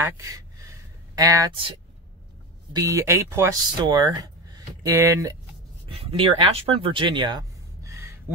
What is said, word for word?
back at the A Plus store in near Ashburn, Virginia.